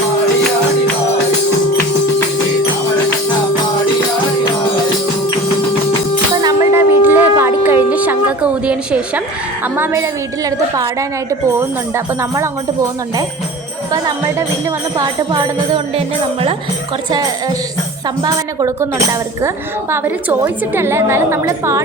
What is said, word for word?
ശംഖൊക്കെ ഊതിയതിന് ശേഷം അമ്മാമ്മയുടെ വീട്ടിലടുത്ത് പാടാനായിട്ട് പോകുന്നുണ്ട്. അപ്പോൾ നമ്മൾ അങ്ങോട്ട് പോകുന്നുണ്ടേ. അപ്പോൾ നമ്മളുടെ വീട്ടിൽ വന്ന് പാട്ട് പാടുന്നത് കൊണ്ട് തന്നെ നമ്മൾ കുറച്ച് സംഭാവന കൊടുക്കുന്നുണ്ട് അവർക്ക്. അപ്പോൾ അവർ ചോദിച്ചിട്ടല്ല, എന്നാലും നമ്മൾ പാട്ട്